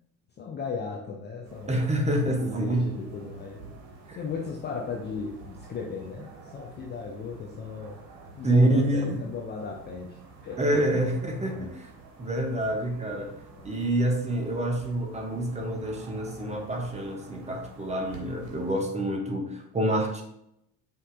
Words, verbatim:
São gaiatos, né? São filhos de tudo mais. Tem muitos para de escrever, né? São filhos da gota, são. Sim. Bobada da pente. É, verdade, cara. E assim, eu acho a música nordestina assim, uma paixão assim, particular minha. Eu gosto muito como arte